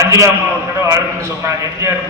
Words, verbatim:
அஞ்சலி அம்மா ஒரு தடவை அழுதுன்னு சொன்னாங்க. எம்ஜிஆர்